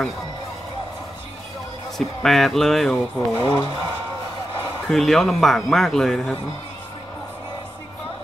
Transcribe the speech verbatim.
สิบแปดเลยโอ้โหคือเลี้ยวลำบากมากเลยนะครับ